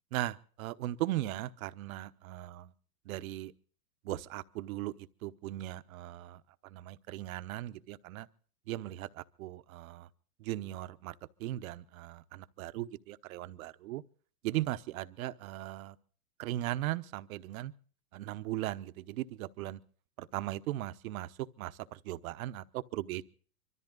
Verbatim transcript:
Nah, eee, untungnya karena, eee, dari bos aku dulu itu punya, eee, apa namanya, keringanan gitu ya, karena dia melihat aku, eee, junior marketing dan, eee, anak baru gitu ya, karyawan baru. Jadi masih ada, eee, keringanan sampai dengan, eee, enam bulan gitu. Jadi tiga bulan pertama itu masih masuk masa percobaan atau probation